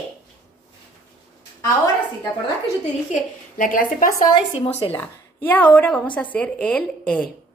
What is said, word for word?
Ahora sí, ¿te acordás que yo te dije la clase pasada hicimos el A? Y ahora vamos a hacer el E.